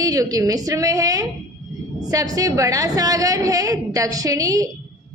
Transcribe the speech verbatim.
जो कि मिस्र में है। सबसे बड़ा सागर है दक्षिणी